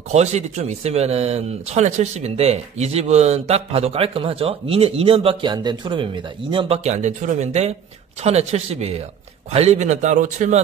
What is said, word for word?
거실이 좀 있으면은 천에 칠십인데 이 집은 딱 봐도 깔끔하죠. 이 년, 이 년밖에 안 된 투룸입니다. 이 년밖에 안 된 투룸인데 천에 칠십이에요. 관리비는 따로 칠만